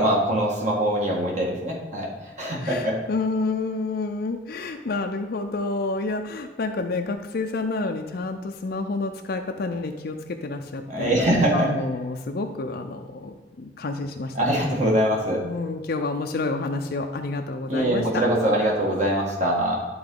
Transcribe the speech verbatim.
まあ、このスマホには思いたいですね。はい。うーん、なるほど。いや、なんかね、学生さんなのにちゃんとスマホの使い方にね、気をつけてらっしゃっはい。て、あの、すごくあの、感心しました。ありがとうございます。うん、今日は面白いお話をありがとうございいえいえ、ました。こちらこそありがとうございました。